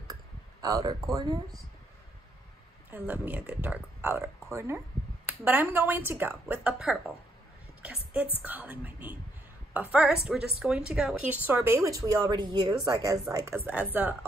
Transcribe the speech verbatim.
outer corners. I love me a good dark outer corner. But I'm going to go with a purple because it's calling my name. But first, we're just going to go with Peach Sorbet, which we already used, like as like as, as a